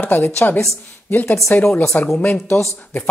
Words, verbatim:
carta de Chávez y el tercero, los argumentos de